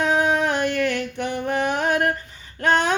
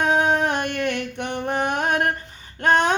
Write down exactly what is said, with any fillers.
એક વાર